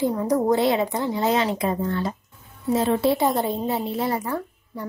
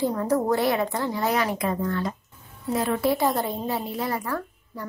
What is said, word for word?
Logged in வந்து ஒரே இடத்துல நிலையாக நிற்கிறதுனால. இந்த ரொட்டேட் ஆகிற இந்த நிலையில தான் நம்ம